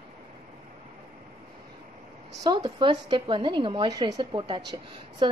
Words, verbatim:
So the first step வந்து நீங்கள் moisturiser போட்டாச்சு. ஸோ